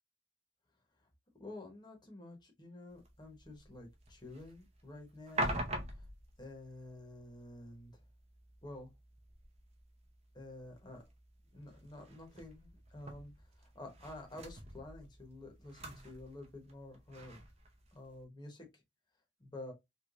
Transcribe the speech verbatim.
Well, not too much, you know. I'm just like chilling right now, and well, uh, uh n- not nothing. Um, I, I I was planning to li- listen to a little bit more uh, uh music, but